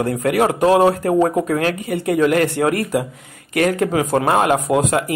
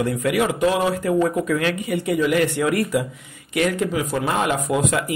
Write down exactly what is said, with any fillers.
inferior. Todo este hueco que ven aquí es el que yo les decía ahorita, que es el que me formaba la fosa